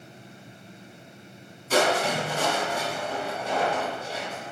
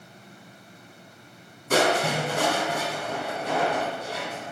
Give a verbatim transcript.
(no speech)